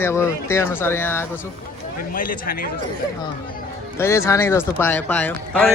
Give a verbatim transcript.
अब त्यही अनुसार यहाँ आएको छु मैले छानेको जस्तो तैँले छानेको जस्तो पायो पायो